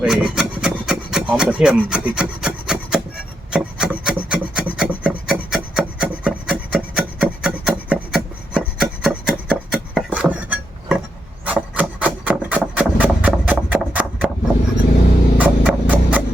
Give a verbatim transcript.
ไปหอมกระเทียมพริก